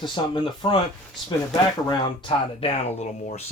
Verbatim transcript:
to something in the front, spin it back around, tighten it down a little more.